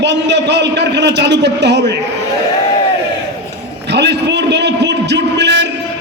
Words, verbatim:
বন্ধ কলকারখানা চালু করতে হবে। খালিশপুর, দৌলতপুর জুট মিলের